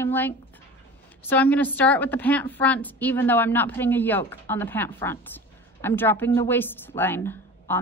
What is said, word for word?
length. So I'm going to start with the pant front, even though I'm not putting a yoke on the pant front. I'm dropping the waistline